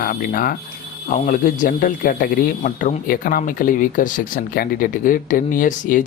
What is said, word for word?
அப்படின்னா அவங்களுக்கு general category மற்றும் economically weaker section கேண்டிடேட்டுக்கு ten years age